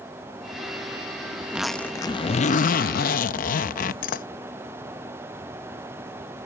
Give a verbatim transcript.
(no speech)